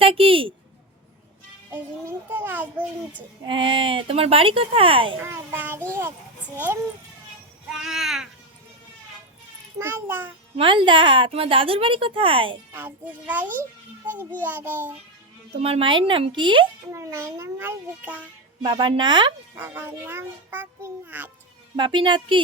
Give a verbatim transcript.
রিংটা কি? হ্যাঁ, তোমার বাড়ি কোথায়? মালদা। তোমার দাদুর বাড়ি কোথায়? তোমার মায়ের নাম কি? বাবার নাম? বাপিনাথ। বাপিনাথ কি?